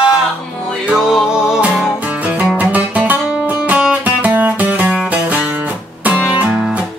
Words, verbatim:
moyo.